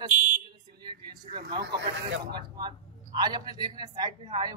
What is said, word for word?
आज अपने देख रहे हैं साइड पे आए